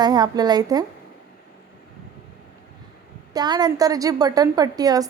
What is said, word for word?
आहे आपल्याला इथे. त्यानंतर जी बटन पट्टी असते